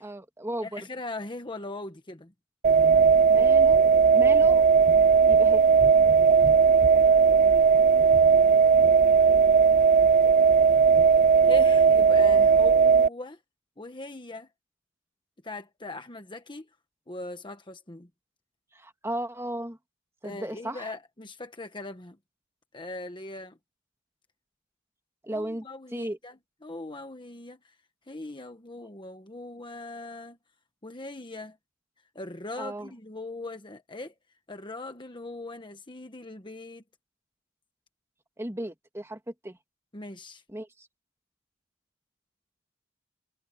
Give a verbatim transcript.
آه، واو يعني برضو. اخرها هيه ولا واو دي كده؟ ماله ماله يبقى هي. هيه يبقى هو وهي، بتاعت احمد زكي وسعاد حسني. اه آه تصدقي ايه صح. بقى، مش فاكره كلامها. آه اللي هي لو هو وهي، انتي هو وهي، هي وهو وهو وهي، اه الراجل هو ز... ايه، الراجل هو انا سيد البيت. البيت حرف الت. ماشي. ماشي.